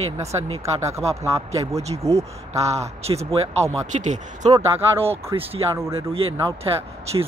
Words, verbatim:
နှစ်စနှစ်ကဒါကမ္ဘာဖလားပြိုင်ပွဲကြီးကိုဒါခြေစပွဲအောက်မှာဖြစ်တယ်ဆိုတော့ဒါကတော့ခရစ္စတီယာနိုရိုနယ်ဒိုရဲ့နောက်ထပ်ခြေ